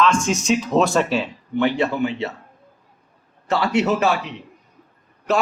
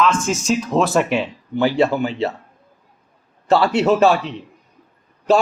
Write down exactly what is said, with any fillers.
आशीषित हो सकें। मैया हो मैया, काकी हो काकी।